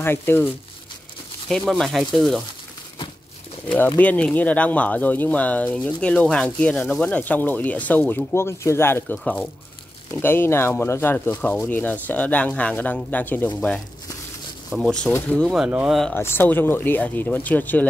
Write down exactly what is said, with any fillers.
hai tư. Hết mất mạch hai tư rồi. À, biên hình như là đang mở rồi, nhưng mà những cái lô hàng kia là nó vẫn ở trong nội địa sâu của Trung Quốc ấy, chưa ra được cửa khẩu. Những cái nào mà nó ra được cửa khẩu thì là sẽ đang hàng đang đang trên đường về. Còn một số thứ mà nó ở sâu trong nội địa thì nó vẫn chưa chưa lên.